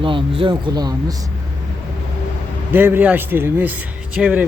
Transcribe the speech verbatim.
Kulağımız, ön kulağımız, debriyaj telimiz, çevre